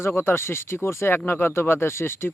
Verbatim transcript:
জগতার সৃষ্টি করছে, এক নক্ষত্রপাতের সৃষ্টি